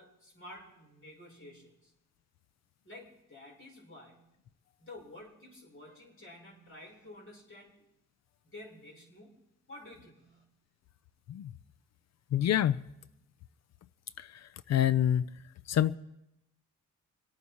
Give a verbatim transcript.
smart negotiations. Like that is why the world keeps watching China trying to understand their next move. What do you think? Yeah, and some